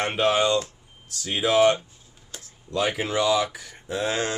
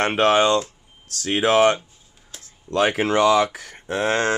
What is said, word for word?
Sundial, C dot, Lycanroc, and